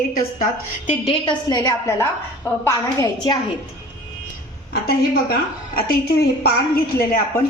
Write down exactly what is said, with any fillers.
Date असतात ते date असलेले आपल्याला पानं घ्यायची आहेत। आता हे बघा, आता इथे हे पान घेतलेले आपण